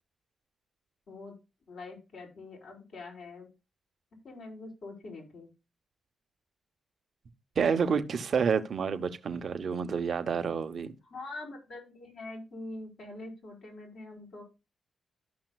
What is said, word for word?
तो वो लाइफ क्या थी, अब क्या है, ऐसे मैं भी कुछ सोच ही रही थी। क्या ऐसा कोई किस्सा है तुम्हारे बचपन का जो मतलब याद आ रहा हो अभी? हाँ मतलब ये है कि पहले छोटे में थे हम तो